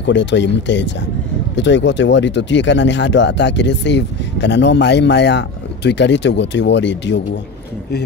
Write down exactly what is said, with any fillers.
koretwo imteja nitwaiko twi worried tutie kana ni handu atakire save kana no mai maya tuikarite ugo twi worried ugo